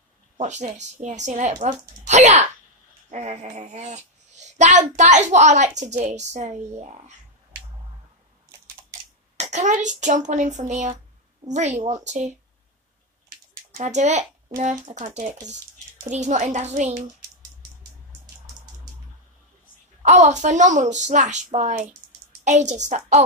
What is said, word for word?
Watch this. Yeah, see you later, bro. Hiya! Uh, that, that is what I like to do, so yeah. Can I just jump on him from here? Really want to. Can I do it? No, I can't do it because he's not in that ring. Oh, a phenomenal slash by A J Styles. Oh.